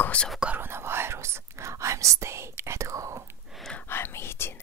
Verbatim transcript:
Because of coronavirus, I'm staying at home. I'm eating